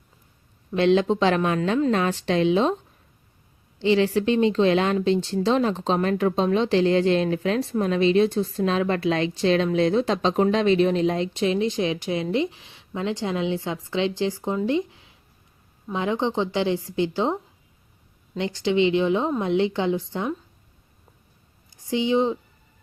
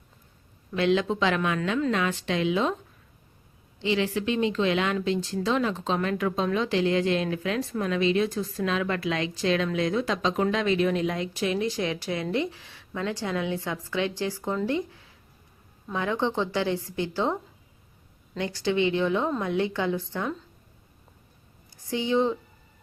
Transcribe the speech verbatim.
బెల్లపు పరమాన్నం నా స్టైల్లో. ఈ రెసిపీ మీకు ఎలా అనిపించిందో నాకు కామెంట్ రూపంలో తెలియజేయండి ఫ్రెండ్స్. మన వీడియో చూస్తున్నారు బట్ లైక్ చేయడం లేదు. తప్పకుండా వీడియోని లైక్ చేయండి, షేర్ చేయండి, మన ఛానల్ని సబ్స్క్రైబ్ చేసుకోండి. మరొక కొత్త రెసిపీతో నెక్స్ట్ వీడియోలో మళ్ళీ కలుస్తాం. See you.